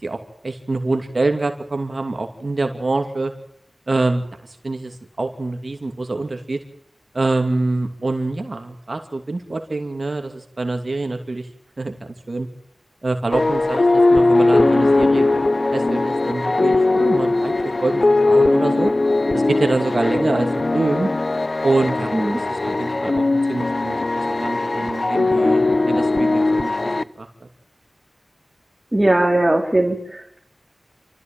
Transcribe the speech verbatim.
die auch echt 'n hohen Stellenwert bekommen haben, auch in der Branche. Ähm, das finde ich, ist auch 'n riesengroßer Unterschied. Ähm, und ja, grad so Binge-Watching, ne, das ist bei 'ner Serie natürlich ganz schön, äh, verlockend, sage ich jetzt mal, wenn man da in so 'ne Serie fesselt ist, dann wirklich oh, mal drei, vier Folgen zu schauen oder so. Das geht ja dann sogar länger als 'n Film. Und ja, das ist auf jeden Fall auch 'n ziemlich den den das Streaming für mich ausgebracht hat. Ja, ja, auf jeden